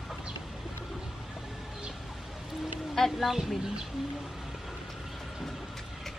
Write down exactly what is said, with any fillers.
at Long Beach.